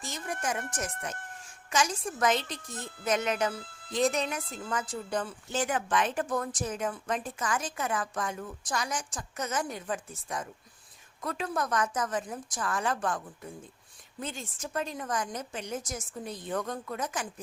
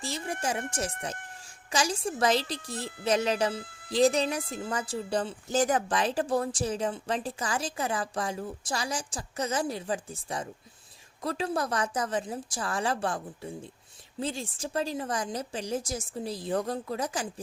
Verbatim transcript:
తీవ్రతరం చేస్తాయి. కలిసి బయటికి వెళ్ళడం, ఏదైనా సినిమా చూడడం లేదా బయట భోంచేయడం వంటి కార్యకలాపాలు చాలా చక్కగా నిర్వర్తిస్తారు. కుటుంబ వాతావరణం చాలా బాగుంటుంది. మీరు ఇష్టపడిన వారినే పెళ్లి చేసుకునే యోగం కూడా కనిపిస్తుంది.